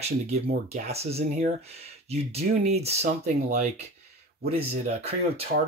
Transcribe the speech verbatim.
to give more gases in here. You do need something like, what is it, a cream of tartar